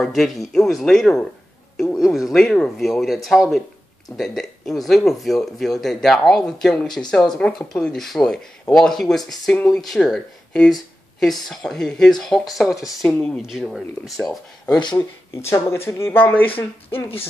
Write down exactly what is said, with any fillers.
Or did he? It was later. It, it was later revealed that Talbot. That, that it was later revealed, revealed that, that all of Generation cells weren't completely destroyed. And while he was seemingly cured, his his his Hulk cells were seemingly regenerating himself. Eventually, he turned back into the Abomination, and he